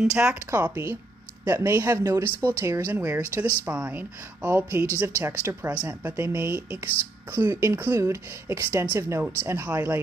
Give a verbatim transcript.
intact copy that may have noticeable tears and wears to the spine. All pages of text are present, but they may exclude, include extensive notes and highlighting.